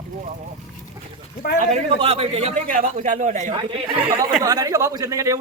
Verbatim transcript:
Agak ini bawa apa dia? Yang beli kayak bawa usaha lu ada ya. Bawa usaha ada ni bawa usaha dengan dia.